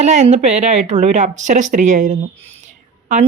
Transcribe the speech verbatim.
എന്ന പേരായിട്ടുള്ള ഒരു അപ്സര സ്ത്രീയായിരുന്നു.